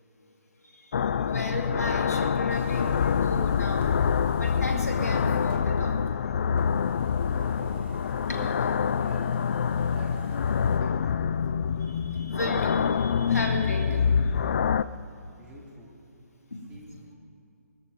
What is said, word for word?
Well, I should probably go now, but thanks again for the talk. Will do. Have a great day. You too. See you soon.